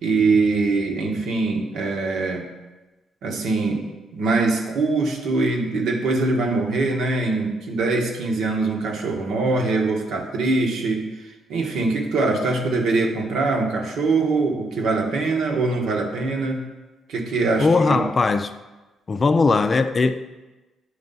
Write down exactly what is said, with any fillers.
e, enfim, é, assim, mais custo e, e depois ele vai morrer, né? Em dez, quinze anos um cachorro morre, eu vou ficar triste. Enfim, o que que tu acha? Tu acha que eu deveria comprar um cachorro, o que vale a pena ou não vale a pena? O que que acha Ô, que... rapaz, vamos lá, né?